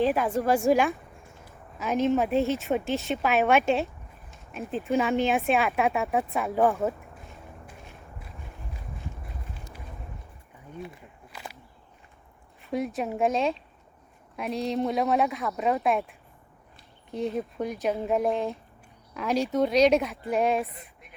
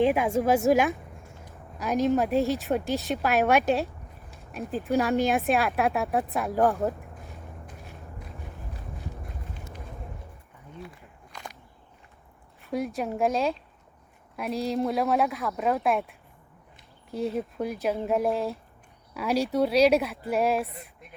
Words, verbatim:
आहेत आजूबाजूला आणि मध्ये ही छोटीशी पायवाट आहे आणि तिथून आम्ही असे आतात आतात चाललो आहोत. फुल जंगल आहे आणि मुलं मला घाबरवत आहेत की हे फुल जंगल आहे आणि तू रेड घातलेस